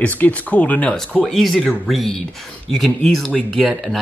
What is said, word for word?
it's, it's cool to know. It's cool, easy to read. You can easily get an